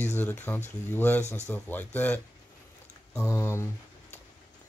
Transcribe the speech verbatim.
visa to come to the U S and stuff like that. Um,